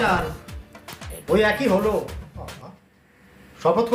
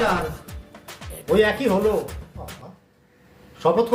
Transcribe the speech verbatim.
ওই একই হলো। শপথ